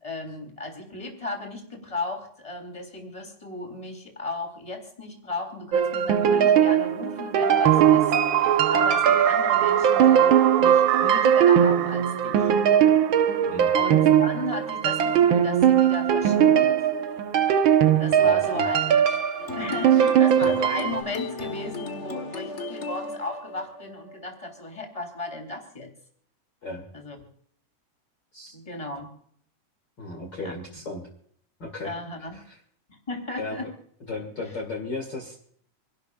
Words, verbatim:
ähm, als ich gelebt habe, nicht gebraucht. Ähm, deswegen wirst du mich auch jetzt nicht brauchen. Du kannst mich natürlich gerne rufen, wenn was ist. Aber es gibt andere Menschen, die mich nötiger haben als dich. Und dann hatte ich das Gefühl, dass sie wieder verschwindet. Das war so ein, das war so ein Moment gewesen, wo, wo ich wirklich morgens aufgewacht bin und gedacht habe, so, hä, was war denn das jetzt? Ja. Also, genau. Okay, ja. Interessant. Okay. Aha. Ja, dann, dann, dann, bei mir ist das